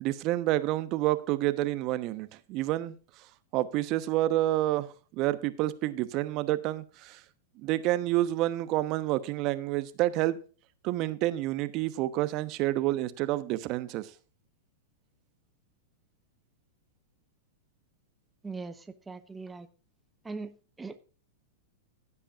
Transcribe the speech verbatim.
different background to work together in one unit. Even offices were uh, where people speak different mother tongue, they can use one common working language that help to maintain unity, focus, and shared goal instead of differences. Yes, exactly right. And